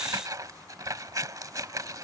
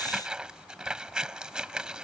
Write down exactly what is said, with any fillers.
(no speech)